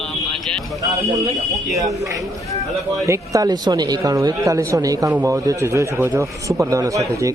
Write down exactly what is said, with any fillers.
એકતાલીસો ને એકાણું એકતાલીસો ને એકાણું ભાવ જે છે જોઈ શકો છો સુપર દાણા સાથે જે